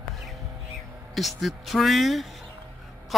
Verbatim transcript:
is the tree